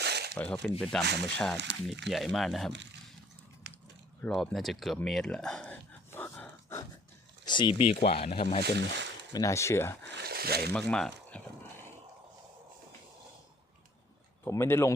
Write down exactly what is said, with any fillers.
ปล่อยเขาเป็นไปตามธรรมชาตินี่ใหญ่มากนะครับรอบน่าจะเกือบเมตรละสี่ปีกว่านะครับไม้ต้นนี้ไม่น่าเชื่อใหญ่มากๆนะครับผมไม่ได้ลง